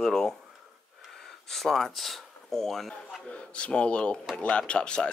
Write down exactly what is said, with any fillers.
little slots on small little like laptop size